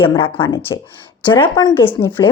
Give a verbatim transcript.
રાખવાની છે. જરા પણ ગેસની ફ્લેમ